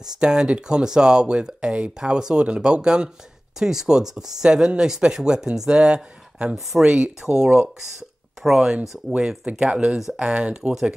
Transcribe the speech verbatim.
a standard commissar with a power sword and a bolt gun, two squads of seven, no special weapons there, and three Taurox primes with the Gatlers and autocannon.